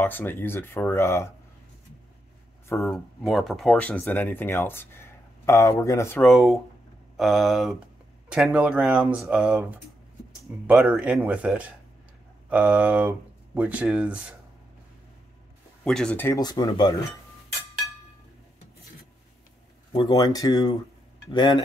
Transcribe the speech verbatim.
approximate, use it for uh, for more proportions than anything else. Uh, we're going to throw uh, ten milligrams of butter in with it, uh, which is which is a tablespoon of butter. We're going to then